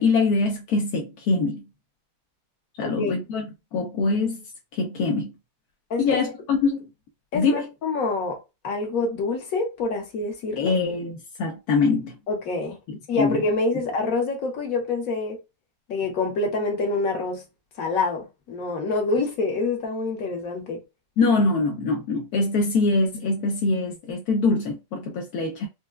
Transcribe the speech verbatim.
y la idea es que se queme. O sea, lo Ok. rico del coco es que queme. Y Es, ya es, después vamos, es más dime. como algo dulce, por así decirlo. Exactamente. Ok. Sí, Sí, ya, como- porque me dices arroz de coco y yo pensé de que completamente en un arroz salado, no, no dulce. Eso está muy interesante. No, no, no, no, no. Este sí es, este sí es, este es dulce, porque pues le echa